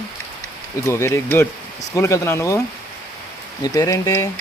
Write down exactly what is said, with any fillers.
ఇగో very good. స్కూల్కి వెళ్తున్నావు నువ్వు? నీ పేరేంటి?